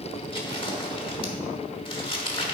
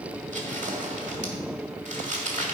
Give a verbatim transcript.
(no speech)